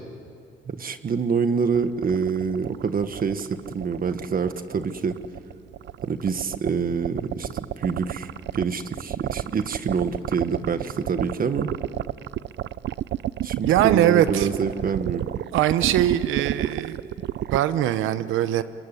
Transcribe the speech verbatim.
Yani şimdinin oyunları e, o kadar şey hissettirmiyor. Belki de artık tabii ki hani biz e, işte büyüdük, geliştik, yetiş- yetişkin olduk diyedir belki de tabii ki ama şimdiki Yani oyunlar o kadar evet, zevk vermiyor. aynı şey e, vermiyor yani böyle.